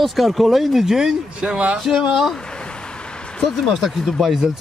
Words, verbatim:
Oskar, kolejny dzień. Siema. Siema. Co ty masz taki tu bajzel?